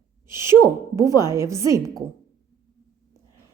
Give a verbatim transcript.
Що буває взимку?